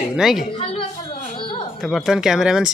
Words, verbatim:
नहीं कि तो बर्तमान कैमरामैन